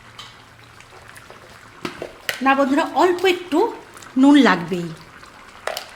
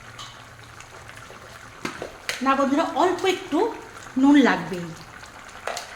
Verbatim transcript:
না বন্ধুরা, অল্প একটু নুন লাগবেই।